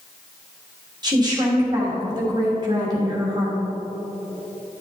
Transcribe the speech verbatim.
She shrank back with a great dread in her heart.